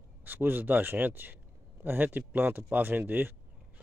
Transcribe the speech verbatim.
as coisas da gente. A gente planta para vender.